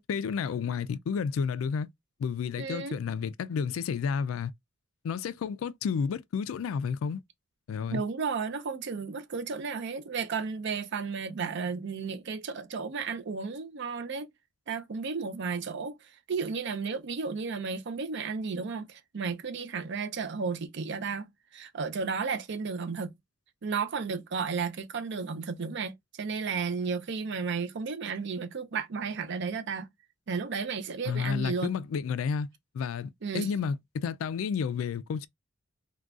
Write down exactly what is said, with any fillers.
thuê chỗ nào ở ngoài thì cứ gần trường là được ha. Bởi vì là cái câu Ừ, chuyện là việc tắc đường sẽ xảy ra và nó sẽ không có trừ bất cứ chỗ nào phải không? Trời ơi. đúng rồi, nó không trừ bất cứ chỗ nào hết. Về còn về phần mà bảo là những cái chỗ chỗ mà ăn uống ngon đấy, tao cũng biết một vài chỗ. Ví dụ như là nếu ví dụ như là mày không biết mày ăn gì đúng không? Mày cứ đi thẳng ra chợ Hồ Thị Kỷ cho tao. Ở chỗ đó là thiên đường ẩm thực. Nó còn được gọi là cái con đường ẩm thực nữa mà. Cho nên là nhiều khi mà mày không biết mày ăn gì mày cứ bay, bay hẳn ra đấy cho tao. Là lúc đấy mày sẽ biết mày À ăn gì là cứ luôn. mặc định ở đấy ha. Và ê, Ừ. nhưng mà người ta tao nghĩ nhiều về câu chuyện